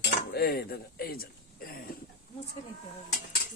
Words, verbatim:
তারপরে এই দেখো এই যে